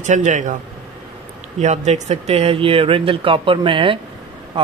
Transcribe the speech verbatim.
चल जाएगा। ये आप देख सकते हैं, ये रेंडल कॉपर में है।